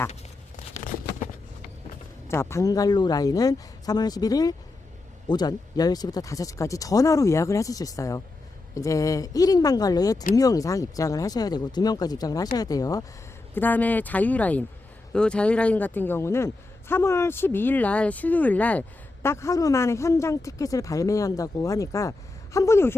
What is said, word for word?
자, 방갈로 라인은 삼월 십일일 오전 열 시부터 다섯 시까지 전화로 예약을 하실 수 있어요. 이제 일 인 방갈로에 두 명 이상 입장을 하셔야 되고 두 명까지 입장을 하셔야 돼요. 그 다음에 자유라인, 요 자유라인 같은 경우는 삼월 십이일 날 수요일 날 딱 하루 만에 현장 티켓을 발매한다고 하니까 한 분이 오셔